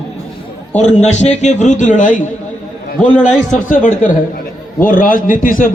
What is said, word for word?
और नशे के विरुद्ध लड़ाई, वो लड़ाई सबसे बढ़कर है, वो राजनीति से